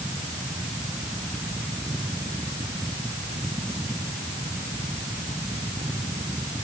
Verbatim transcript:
(no speech)